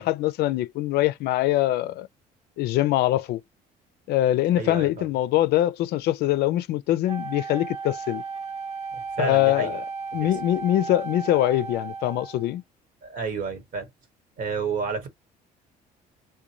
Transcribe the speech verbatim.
حد مثلًا يكون رايح معايا الgym أعرفه، آآ لإن أيوه، فعلًا أيوه لقيت فاهمك. الموضوع ده خصوصًا الشخص ده لو مش ملتزم بيخلّيك تكسّل. ف فعلًا دي حقيقة، مي بيحصل. مي ميزة ميزة وعيب يعني، فاهم أقصد إيه؟ أيوه، أيوه فعلًا. آآ وعلى فك